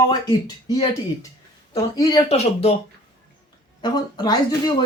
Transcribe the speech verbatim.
ইট, হি এট ইট, তখন ইট একটা শব্দ। এখন রাইস যদি